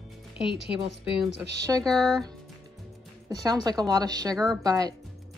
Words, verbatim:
eight tablespoons of sugar. This sounds like a lot of sugar, but